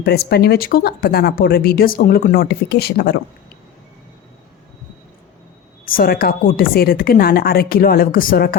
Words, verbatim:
Press பண்ணி வச்சுக்கோங்க. அப்போ தான் நான் போடுற வீடியோஸ் உங்களுக்கு நோட்டிஃபிகேஷன் வரும். சொரக்காய் கூட்டு செய்கிறதுக்கு நான் அரை கிலோ அளவுக்கு சொரக்காய்